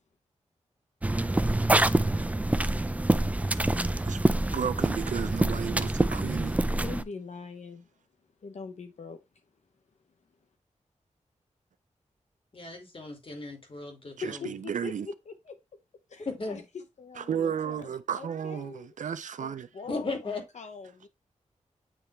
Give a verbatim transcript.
It's broken because nobody wants to clean it. They be lying. They don't be broke. Yeah, they just don't want to stand there and twirl the Just comb. Be dirty. Twirl the comb. That's funny. Twirl the comb.